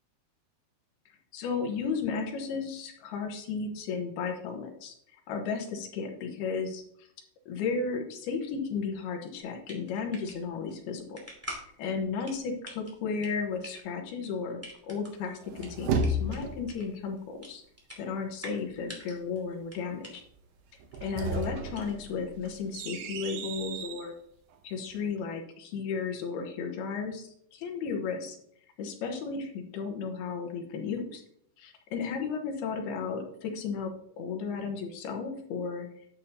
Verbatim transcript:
So use mattresses, car seats, and bike helmets are best to skip because their safety can be hard to check and damage isn't always visible. And non-stick cookware with scratches or old plastic containers might contain chemicals that aren't safe if they're worn or damaged. And electronics with missing safety labels or history like heaters or hair dryers can be a risk, especially if you don't know how they've been used. And have you ever thought about fixing up older items yourself, or